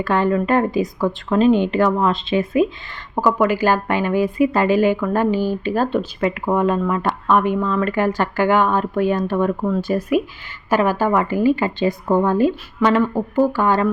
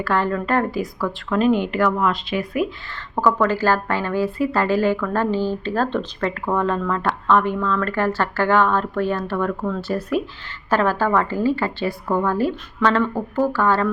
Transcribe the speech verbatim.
కాయలు ఉంటే అవి తీసుకొచ్చుకొని నీట్గా వాష్ చేసి ఒక పొడి క్లాత్ పైన వేసి తడి లేకుండా నీట్గా తుడిచిపెట్టుకోవాలన్నమాట. అవి మామిడికాయలు చక్కగా ఆరిపోయేంత వరకు ఉంచేసి తర్వాత వాటిని కట్ చేసుకోవాలి. మనం ఉప్పు కారం